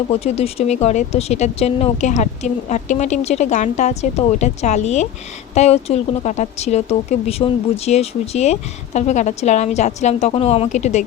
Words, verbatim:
প্রচুর দুষ্টুমি করে, তো সেটার জন্য ওকে হাট্টিম হাট্টিমা টিম যেটা গানটা আছে তো ওটা চালিয়ে তাই ওর চুলগুলো কাটাচ্ছিল। তো ওকে ভীষণ বুঝিয়ে সুঝিয়ে তারপরে কাটাচ্ছিল। আর আমি যাচ্ছিলাম তখন ও আমাকে একটু